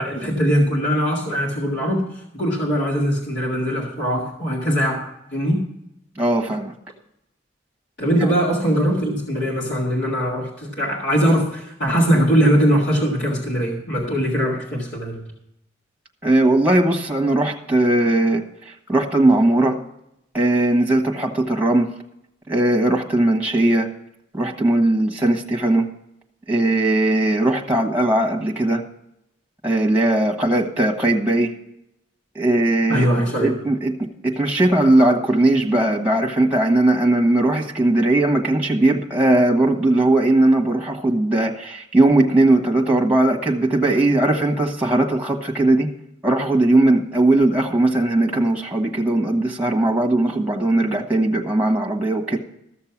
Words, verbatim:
الحته دي كلها انا اصلا قاعد في برج العرب كل شويه بقى لو عايز انزل اسكندريه بنزلها بسرعه وهكذا يعني فاهمني. اه فاهمك. طب انت بقى اصلا جربت الاسكندريه مثلا لان انا رحت عايز اعرف. انا حاسس انك هتقول لي اماكن ما رحتهاش قبل كده في اسكندريه ما تقول لي كده رحت فين في اسكندريه. أه والله بص انا رحت أه رحت المعموره، أه نزلت محطه الرمل، أه رحت المنشيه، رحت مول سان ستيفانو، أه رحت على القلعه قبل كده، أه اللي هي قلعه قايتباي. آه، ايوه ايوه ات- ات- اتمشيت على على الكورنيش بقى. بعرف انت يعني انا انا لما اروح اسكندريه ما كانش بيبقى برضو اللي هو ايه ان انا بروح اخد يوم واتنين وتلاته واربعه، لا كانت بتبقى ايه عارف انت السهرات الخطف كده دي. اروح اخد اليوم من اوله لاخره مثلا هناك انا واصحابي كده ونقضي السهر مع بعض وناخد بعض ونرجع تاني، بيبقى معانا عربيه وكده.